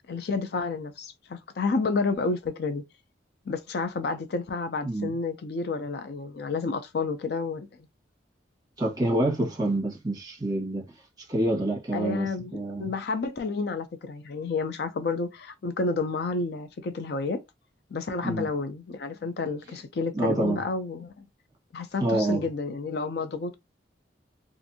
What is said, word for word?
اللي فيها دفاع عن النفس. مش عارفه، كنت حابه اجرب قوي الفكره دي، بس مش عارفه بقى دي تنفع بعد مم. سن كبير ولا لا، يعني لازم اطفال وكده ولا ايه؟ طب كهواية فور فن بس مش لل... مش كرياضة، لا كهواية بس أه ك... بحب التلوين على فكره، يعني هي مش عارفه برضو ممكن نضمها لفكره الهوايات، بس انا بحب مم. الون. يعني عارف انت الكشاكيل اه التلوين طبعا. بقى، وبحسها بتفصل اه جدا، يعني لو مضغوط